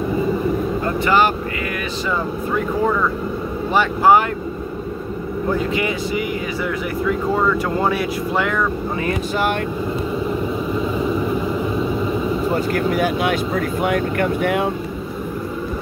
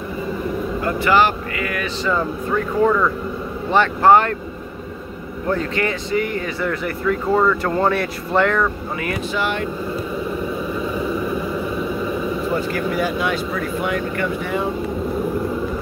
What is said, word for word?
Up top is some three-quarter black pipe. What you can't see is there's a three-quarter to one-inch flare on the inside. That's what's giving me that nice, pretty flame that comes down.